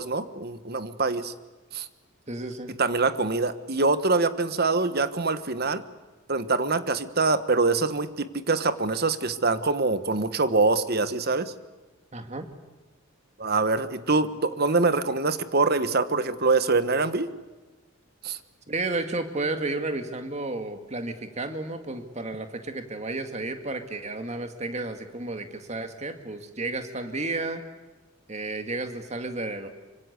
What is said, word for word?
¿no? Un, una, un país. Sí, sí, sí. Y también la comida. Y otro había pensado ya como al final rentar una casita, pero de esas muy típicas japonesas que están como con mucho bosque y así, ¿sabes? Ajá. A ver, ¿y tú dó- dónde me recomiendas que puedo revisar, por ejemplo, eso en Airbnb? Sí, de hecho puedes ir revisando, planificando, ¿no? Pues para la fecha que te vayas a ir, para que ya una vez tengas así como de que, ¿sabes qué? Pues llegas tal día, eh, llegas, sales del aeropuerto.